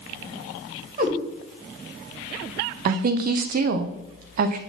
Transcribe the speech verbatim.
I think you steal. After